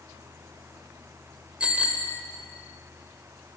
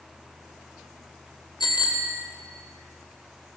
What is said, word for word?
(no speech)